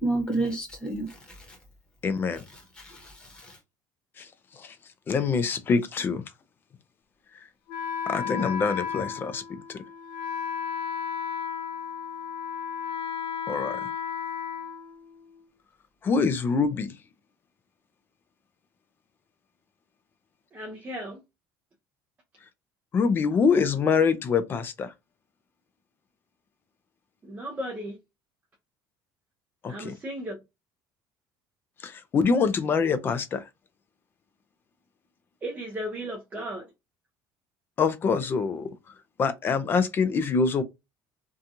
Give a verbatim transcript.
More grace to you. Amen. Let me speak to, I think I'm down the place that I'll speak to. All right. Who is Ruby? I'm here. Ruby, who is married to a pastor? Nobody. Okay. I'm single. Would you want to marry a pastor? It is the will of God. Of course. So, but I'm asking if you also